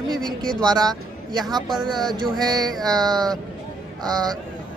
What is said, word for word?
army wing के द्वारा यहाँ पर जो है आ, आ,